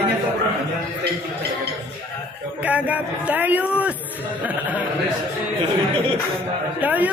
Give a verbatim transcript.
Kagak Darius. Darius.